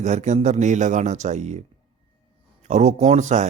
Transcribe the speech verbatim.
घर के अंदर नहीं लगाना चाहिए। और वो कौन सा है?